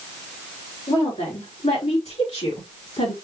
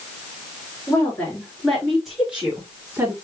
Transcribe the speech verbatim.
"Well then, let me teach you," said